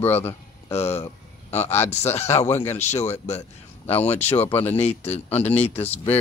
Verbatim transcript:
brother. Uh, I, I decided I wasn't gonna show it, but I went to show up underneath the underneath this very